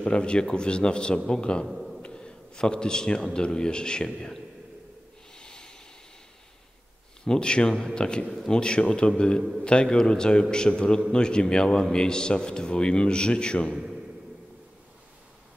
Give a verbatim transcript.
Wprawdzie jako wyznawca Boga faktycznie adorujesz siebie. Módl się, taki, módl się o to, by tego rodzaju przewrotność nie miała miejsca w Twoim życiu.